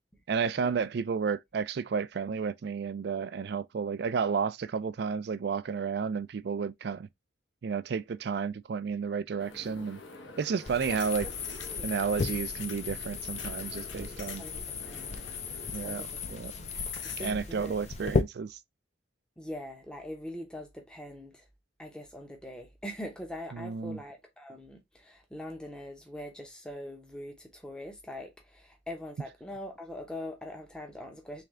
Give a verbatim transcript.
And I found that people were actually quite friendly with me and uh, and helpful. Like I got lost a couple times, like walking around, and people would kind of, you know, take the time to point me in the right direction. And it's just funny how like analogies can be different sometimes, just based on yeah, yeah, anecdotal experiences. Yeah, like it really does depend, I guess, on the day. Because I, I feel Mm, like um Londoners, we're just so rude to tourists. Like everyone's like, no, I gotta go. I don't have time to answer questions.